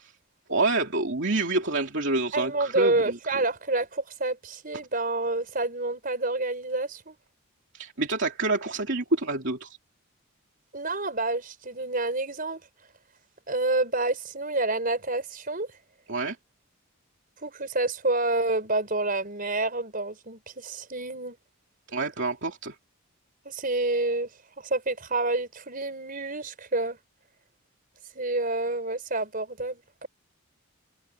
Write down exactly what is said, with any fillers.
Ouais, bah, oui, oui, après rien ne t'empêche d'aller dans Ça un demande, club, heu, donc tu vois, heu alors que la course à pied, ben, heu, ça demande pas d'organisation. Mais toi, tu as que la course à pied du coup, tu en as d'autres? Non, bah, je t'ai donné un exemple. Heu, bah, sinon il y a la natation. Ouais. Pour que ça soit, heu, bah, dans la mer, dans une piscine. Ouais, peu importe. C'est enfin, ça fait travailler tous les muscles. C'est, heu, ouais, c'est abordable.